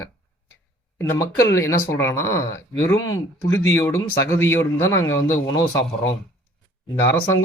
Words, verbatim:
இந்த மக்கள் என்ன சொல்கிறாங்கன்னா, வெறும் புழுதியோடும் சகதியோடும் தான் நாங்கள் வந்து உணவு சாப்பிட்றோம். இந்த அரசாங்கம்